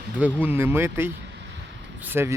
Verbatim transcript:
Двигун не митий, все від